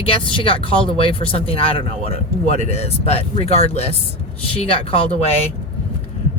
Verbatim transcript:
I guess she got called away for something. I don't know what it, what it is, but regardless, she got called away.